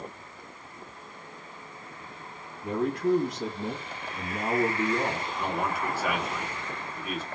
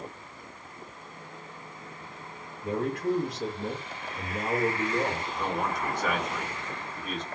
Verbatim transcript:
Very true, Sigma. And now we'll be off. I don't want to exaggerate. It is